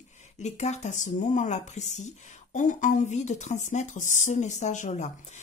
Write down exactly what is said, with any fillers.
les cartes à ce moment-là précis ont envie de transmettre ce message-là.